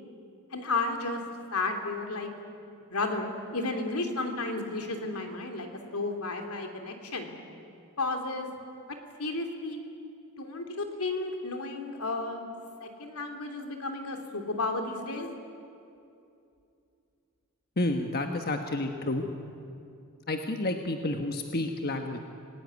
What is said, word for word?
And I just sat there like, brother, even English sometimes glitches in my mind like a slow Wi Fi connection. Pauses. But seriously, don't you think knowing a second language is becoming a superpower these days? Hmm, that is actually true. I feel like people who speak language